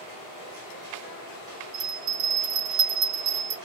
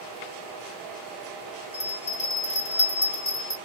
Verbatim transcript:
(no speech)